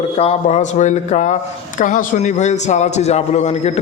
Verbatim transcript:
का बहस भइल, का कहाँ सुनी भइल, सारा चीज आप लोगन के